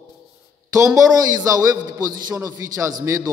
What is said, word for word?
Tomorrow is a wave deposition of features made